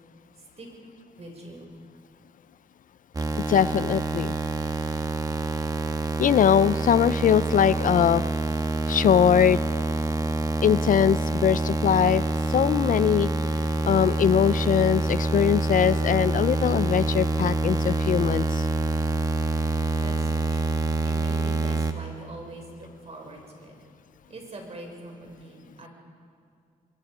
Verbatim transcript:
stick with you? Definitely. You know, summer feels like a short, intense burst of life. So many um, emotions, experiences, and a little adventure packed into a few months. That's so true. And maybe that's why we always look forward to it. It's a break from routine.